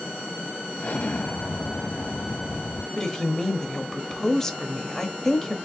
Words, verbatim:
But if you mean that he'll propose for me, I think he'll